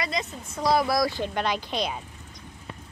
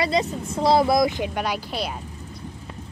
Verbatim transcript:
This in slow motion, but I can't.